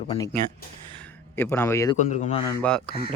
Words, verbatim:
பண்ணிக்கங்க. இப்போ நம்ம எதுக்கு வந்திருக்கோம்னா நண்பா, கம்பெனி